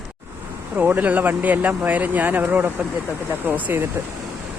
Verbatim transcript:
റോഡിലുള്ള വണ്ടിയെല്ലാം പോയാലും ഞാൻ അവരോടൊപ്പം എത്തത്തില്ല, ക്രോസ് ചെയ്തിട്ട്.